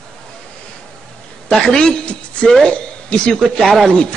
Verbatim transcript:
तकरीब से किसी को चारा नहीं था।